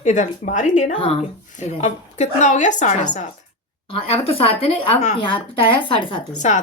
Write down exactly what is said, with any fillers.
इधर बाहर ही लेना। हाँ, अब कितना हो गया? साढ़े सात। हाँ अब तो सात है ना, अब यहाँ बताया साढ़े सात सात।